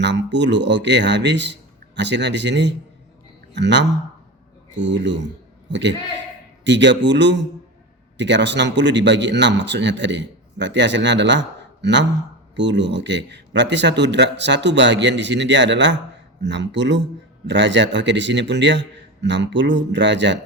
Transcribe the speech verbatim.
enam puluh. Oke, habis. Hasilnya di sini enam puluh. Oke. tiga puluh tiga ratus enam puluh dibagi enam maksudnya tadi. Berarti hasilnya adalah enam puluh. Oke. Berarti satu satu bagian di sini dia adalah enam puluh derajat. Oke, di sini pun dia enam puluh derajat.